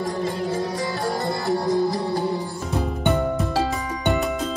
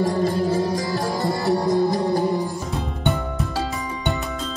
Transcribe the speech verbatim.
सतगुरु